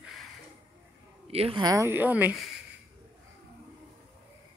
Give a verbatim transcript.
Yeah, huh? You owe me.